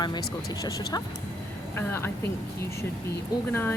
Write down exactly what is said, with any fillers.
primary school teacher should have? Uh, I think you should be organised.